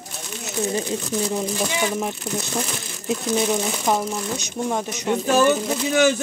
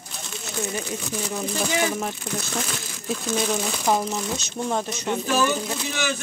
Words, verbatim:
Şöyle etineronu bakalım arkadaşlar. Etineronu kalmamış. Bunlar da şu an indirimde.